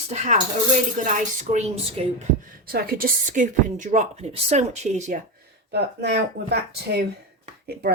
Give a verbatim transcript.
to have a really good ice cream scoop, so I could just scoop and drop, and it was so much easier. But now we're back to it breaking.